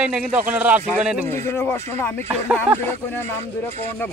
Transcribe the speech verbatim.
কিন্তু এখন রাশি বানিয়ে দেবো আমি নাম ধরে কোন নাম ধরে কোন